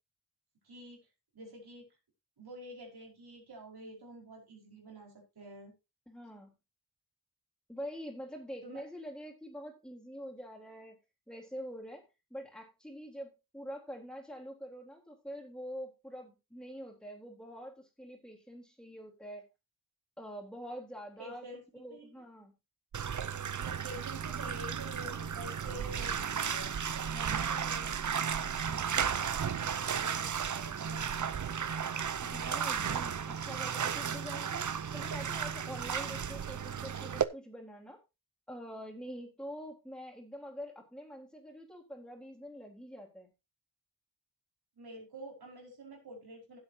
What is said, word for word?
कि जैसे कि वो ये कहते हैं कि ये क्या हो गया, ये तो हम बहुत इजीली बना सकते हैं। हाँ, वही मतलब तो मैं देखने से लगेगा कि बहुत इजी हो जा रहा है, वैसे हो रहा है, बट एक्चुअली जब पूरा करना चालू करो ना तो फिर वो पूरा नहीं होता है। वो बहुत उसके लिए पेशेंस चाहिए होता है, अ, बहुत ज्यादा पेशेंस भी तुमको। भाई, हाँ। पेशेंस तो चाहिए ही, ऊपर से वो मेहनत भी बहुत लगती है कि एक एक डिजाइन बनाओ, बहुत मेहनत लगती है। हाँ एकदम। अच्छा लगा एक एक डिजाइन का, मतलब मैं भी ऐसे ऑनलाइन देख के कोशिश करती हूँ कुछ कुछ बनाना। आ, नहीं तो मैं एकदम अगर अपने मन से करूँ तो पंद्रह बीस दिन लग ही जाता है। मेरे को अब मैं जैसे मैं पोर्ट्रेट्स